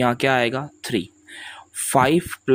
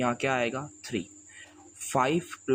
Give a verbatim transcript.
यहाँ क्या आएगा थ्री, फाइव